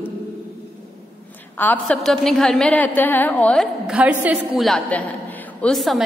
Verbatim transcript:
आप सब तो अपने घर में रहते हैं और घर से स्कूल आते हैं। उस समय